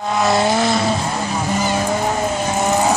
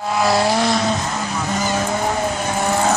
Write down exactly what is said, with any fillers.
Ah.